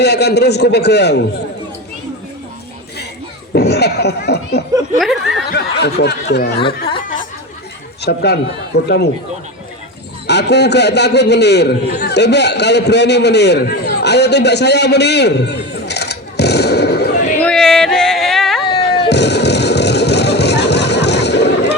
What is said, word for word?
akan terus ku pegang. Effort banget. Siapkan botamu. Aku gak takut Menir. Tembak kalau berani Menir. Ayo tembak saya Menir.